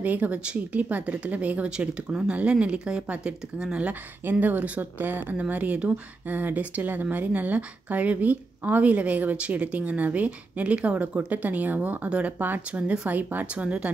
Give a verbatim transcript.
வேக வச்சு இட்லி பாத்திரத்தில் வேக வச்சு எடுத்துக்கணும். நல்ல நெல்லிக்காயை பார்த்து எடுத்துக்கோங்க. நல்லா எந்த ஒரு சொத்தை அந்த மாதிரி எதுவும் டெஸ்ட்டில் அந்த மாதிரி நல்லா கழுவி ஆவியில் வேக வச்சு எடுத்திங்கன்னாவே நெல்லிக்காயோட கொட்டை தனியாகவும் அதோட பார்ட்ஸ் வந்து ஃபைவ் பார்ட்ஸ் வந்து தனி